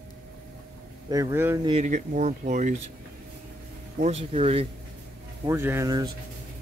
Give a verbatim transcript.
They really need to get more employees, more security, more janitors.